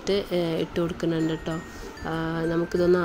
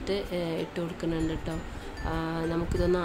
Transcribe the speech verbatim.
ഇട്ട് കൊടുക്കുന്നുണ്ട് കേട്ടോ. നമുക്കിതൊന്ന്